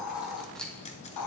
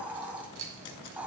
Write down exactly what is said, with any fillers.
(no speech)